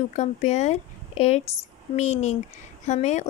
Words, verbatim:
to compare its meaning. हमें